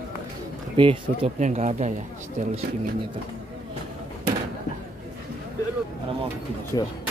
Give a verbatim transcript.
Tapi tutupnya nggak ada ya, stainless ininya tuh. Sure.